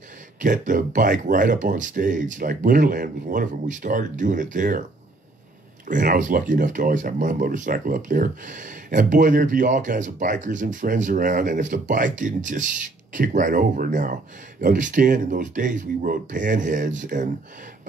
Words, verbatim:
get the bike right up on stage. Like Winterland was one of them. We started doing it there. And I was lucky enough to always have my motorcycle up there. And boy, there'd be all kinds of bikers and friends around. And if the bike didn't just kick right over now, understand in those days we rode panheads and